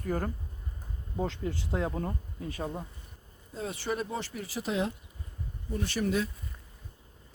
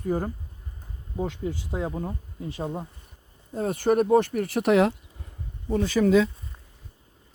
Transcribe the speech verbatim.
yapıyorum. Boş bir çıtaya bunu inşallah. Evet, şöyle boş bir çıtaya bunu şimdi